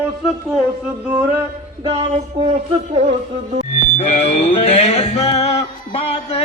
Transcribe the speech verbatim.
कोस कोस दूर गाव कोस कोस दूर बाज